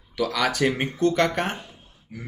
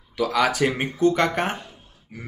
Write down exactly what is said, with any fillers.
તો આ છે મિક્કુ કાકા,